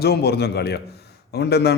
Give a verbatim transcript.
ജോം പറഞ്ഞോ കളിയാണ്. അതുകൊണ്ട് എന്താണ്